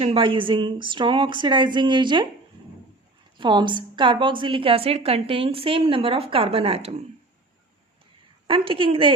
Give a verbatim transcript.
by using strong oxidizing agent forms carboxylic acid containing same number of carbon atom. I am taking the